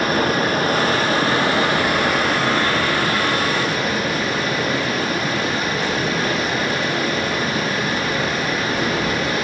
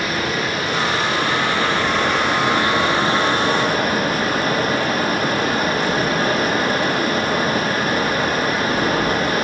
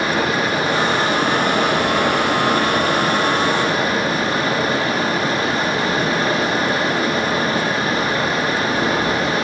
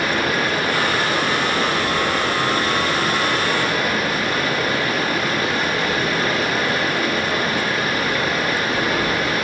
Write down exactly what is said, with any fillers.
(no speech)